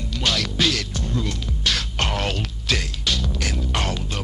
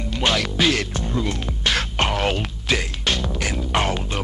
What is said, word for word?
my bedroom all day and all of